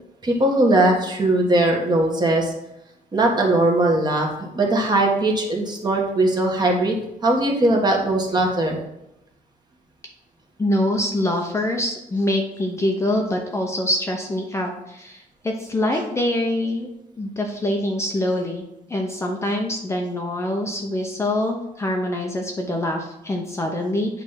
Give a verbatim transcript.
People who laugh through their noses, not a normal laugh, but a high pitched and snort whistle hybrid. How do you feel about nose laughter? Nose laughers make me giggle but also stress me out. It's like they're deflating slowly, and sometimes the nose whistle harmonizes with the laugh, and suddenly